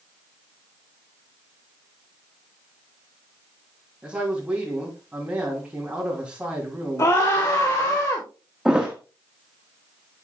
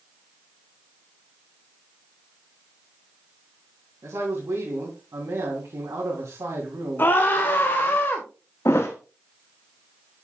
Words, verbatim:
As I was waiting, a man came out of a side room. Ah!